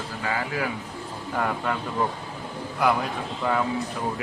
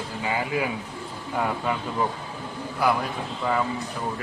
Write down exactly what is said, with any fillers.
ศาสนาเรื่องความสงบความสงบ